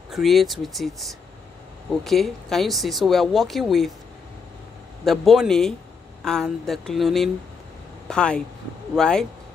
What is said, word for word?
create with it. Okay, can you see? So we are working with the bony and the cleaning pipe, right?